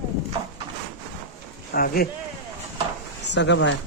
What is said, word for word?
आगे सगळं बाहेर